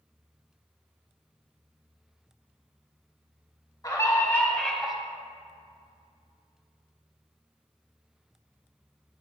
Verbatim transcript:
(no speech)